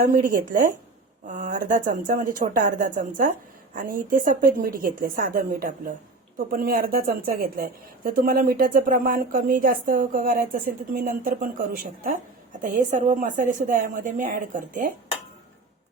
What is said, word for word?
मीठ घेतलंय अर्धा चमचा, म्हणजे छोटा अर्धा चमचा, आणि इथे सफेद मीठ घेतलंय, साधं मीठ आपलं, तो पण मी अर्धा चमचा घेतलाय. जर तुम्हाला मिठाचं प्रमाण कमी जास्त करायचं असेल तर तुम्ही नंतर पण करू शकता. आता हे सर्व मसाले सुद्धा यामध्ये मी ऍड करते.